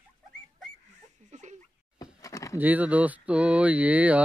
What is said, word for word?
जी तो दोस्तों ये